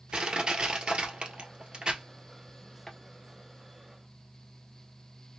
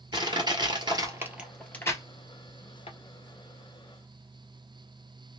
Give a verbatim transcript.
(no speech)